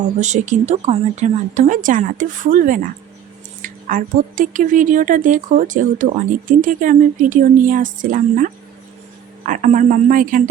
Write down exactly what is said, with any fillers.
অবশ্যই কিন্তু কমেন্টের মাধ্যমে জানাতে ভুলবে না। আর প্রত্যেককে ভিডিওটা দেখো, যেহেতু অনেক দিন থেকে আমি ভিডিও নিয়ে আসছিলাম না। আর আমার মাম্মা এখানটা